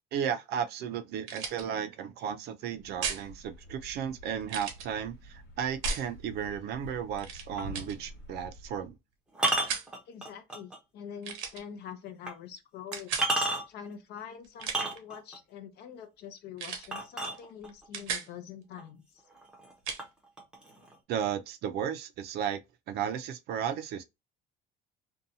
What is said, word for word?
Yeah, absolutely. I feel like I'm constantly juggling subscriptions and half time. I can't even remember what's on which platform. Exactly. And then you spend half an hour scrolling, trying to find something to watch and end up just rewatching something you've seen a dozen times. That's the worst. It's like analysis paralysis.